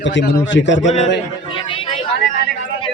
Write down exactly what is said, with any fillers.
पती म्हणून स्वीकार करणार आहे.